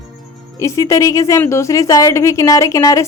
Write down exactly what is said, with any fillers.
इसी तरीके से हम दूसरी साइड भी किनारे किनारे